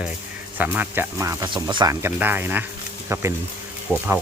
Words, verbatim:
สามารถจะมาผสมผสานกันได้นะก็เป็นหัวเผา